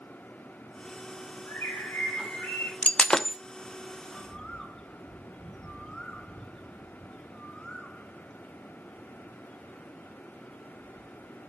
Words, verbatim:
(no speech)